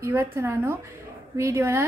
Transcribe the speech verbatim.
ಇವತ್ತು ನಾನು ವಿಡಿಯೋನ